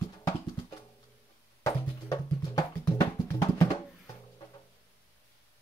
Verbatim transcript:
(no speech)